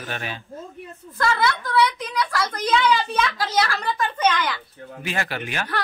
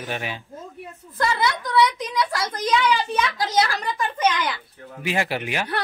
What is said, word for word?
रहे हैं सर, तीन साल से ये आया, बियाह कर लिया, हमरे तरफ से आया, बियाह कर लिया। हाँ।